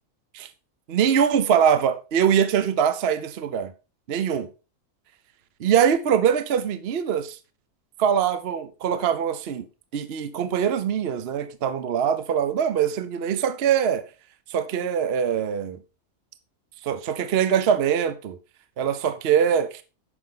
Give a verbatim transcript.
Nenhum falava, eu ia te ajudar a sair desse lugar. Nenhum. E aí o problema é que as meninas falavam, colocavam assim, e, e companheiras minhas, né, que estavam do lado, falavam, não, mas essa menina aí só quer, só quer, é, só, só quer criar engajamento, ela só quer.